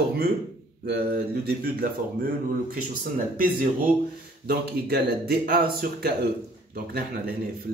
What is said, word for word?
formule, euh, le début de la formule, le prix le P zéro donc égale à D A sur K E. Donc, nous avons